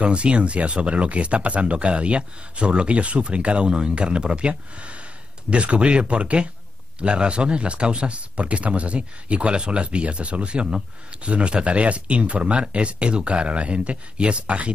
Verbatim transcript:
conciencia sobre lo que está pasando cada día, sobre lo que ellos sufren cada uno en carne propia, descubrir el por qué, las razones, las causas, por qué estamos así y cuáles son las vías de solución, ¿no? Entonces nuestra tarea es informar, es educar a la gente y es agilizar